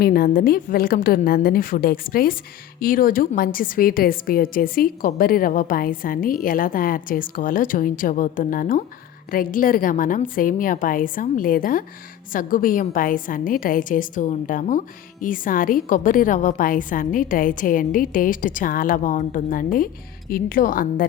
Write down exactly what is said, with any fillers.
Me Nandini, welcome to Nandini food express. ఈరోజు మంచి sweet recipe వచ్చేసి కొబ్బరి రవ్వ పాయసాన్ని ఎలా తయారు చేసుకోవాలో చూపించబోతున్నాను. రెగ్యులర్గా మనం సేమియా పాయసం లేదా సగ్గుబియ్యం పాయసాన్ని ట్రై చేస్తూ ఉంటాము. ఈసారి కొబ్బరి రవ్వ పాయసాన్ని ట్రై చేయండి, టేస్ట్ చాలా బాగుంటుందండి. ఇంట్లో అందరికీ